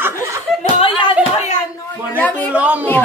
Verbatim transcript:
No, ya, no, ya, no. Poné tu lomo.